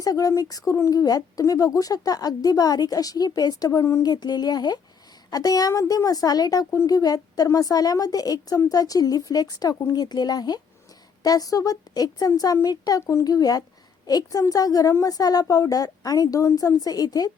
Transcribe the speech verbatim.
सगळं मिक्स करून घेऊयात। तुम्ही बघू शकता अगदी बारीक अशी ही पेस्ट बनवून घेतलेली आहे। आता यामध्ये मसाले टाकून घेऊयात। तर मसाल्यामध्ये एक चमचा चिल्ली फ्लेक्स टाकून घेतलेला आहे, त्याचसोबत एक चमचा मीठ टाकून घेऊयात, एक चमचा गरम मसाला पावडर आणि दोन चमचे इथे